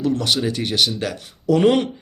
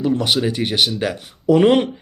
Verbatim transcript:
bulması neticesinde onun